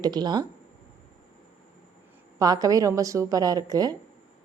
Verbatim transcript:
எடுத்துக்கலாம். பார்க்கவே ரொம்ப சூப்பராக இருக்குது.